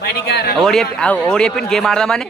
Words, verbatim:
ఓడి ఓడి చెప్పింది గేమ్ ఆడదామని